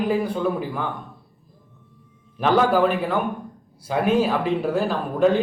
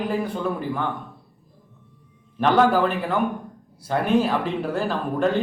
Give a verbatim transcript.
இல்லைன்னு சொல்ல முடியுமா? நல்லா கவனிக்கணும். சனி அப்படின்றது நம் உடலில்